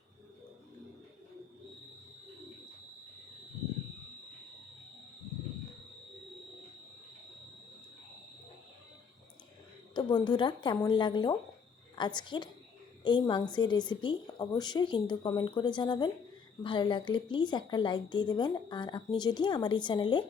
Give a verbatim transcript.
তো বন্ধুরা, কেমন লাগলো আজকের এই মাংসের রেসিপি অবশ্যই কিন্তু কমেন্ট করে জানাবেন। ভালো লাগলে প্লিজ একটা লাইক দিয়ে দেবেন। আর আপনি যদি আমার এই চ্যানেলে